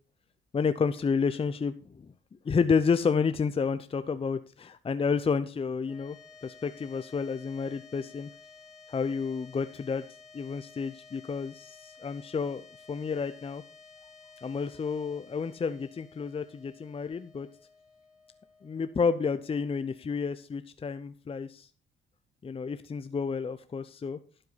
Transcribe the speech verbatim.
When it comes to relationship, yeah, there's just so many things I want to talk about, and I also want your, you know, perspective as well as a married person, how you got to that even stage. Because I'm sure for me right now, I'm also, I wouldn't say I'm getting closer to getting married, but me probably I would say, you know, in a few years, which time flies, you know, if things go well, of course. So